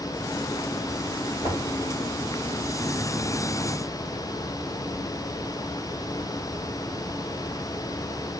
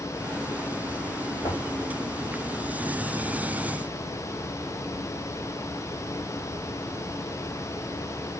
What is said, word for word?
(no speech)